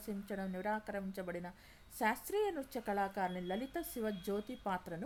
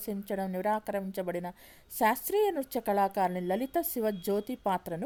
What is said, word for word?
ప్రదర్శించడం నిరాకరించబడిన శాస్త్రీయ నృత్య కళాకారుని లలిత శివజ్యోతి పాత్రను